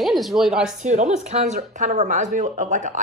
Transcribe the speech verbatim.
And it's really nice too. It almost kind of kind of reminds me of like an